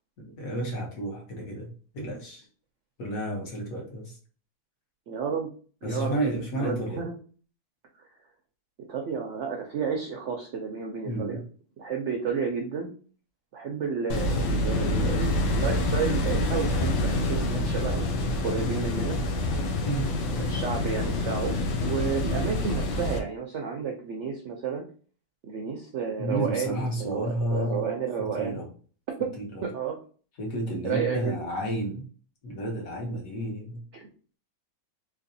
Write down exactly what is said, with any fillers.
يا باشا هتروح كده كده متقلقش، كلها مسألة وقت بس. يا رب، بس يا رب. اشمعنى اشمعنى طب إيطاليا؟ إيطاليا، لأ أنا في عشق خاص كده بيني وبين إيطاليا. مم. باحب إيطاليا جدًا، باحب ال ال ال الlifestyle بتاعتها، وكمان باحس الناس شبهنا، قريبين مننا، مم. الشعب يعني بتاعه، والأماكن نفسها يعني مثلًا عندك فينيس مثلًا، فينيس آه، فينيس بصراحة روقان، روا صورها روقان الروقان. خطيرة، خطيرة. آه، فكرة إن أنت رايقة جدًا. عايم في البلد العايمة دي،